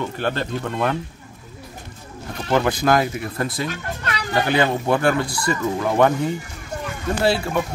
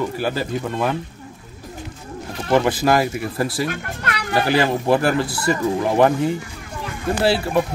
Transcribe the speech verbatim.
Kiladap hibanwan, kapor basnai ketika fencing, nak liang border masjid lawan hi, kendai ke